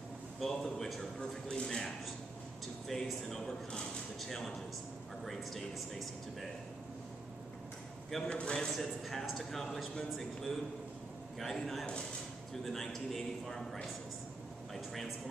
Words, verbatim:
both of which are perfectly matched to face and overcome the challenges our great state is facing today. Governor Branstad's past accomplishments include guiding Iowa through the nineteen eighty farm crisis by transforming